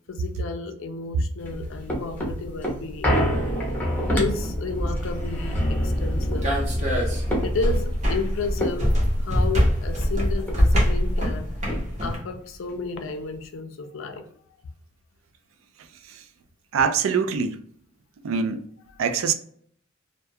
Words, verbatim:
physical, emotional, and cognitive well being is remarkably extensive. Downstairs. It is impressive how a single discipline can affect so many dimensions of life. Absolutely. I mean, access